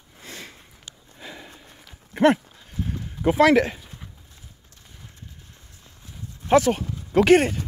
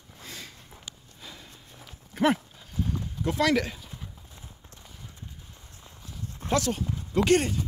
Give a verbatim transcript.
Come on. Go find it. Hustle. Go get it.